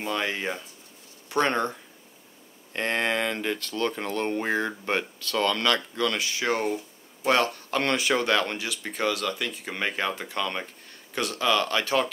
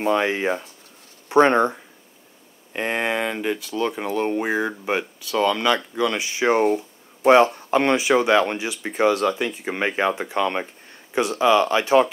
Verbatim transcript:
my uh, printer, and it's looking a little weird, but so I'm not going to show, well, I'm going to show that one just because I think you can make out the comic, because uh, I talked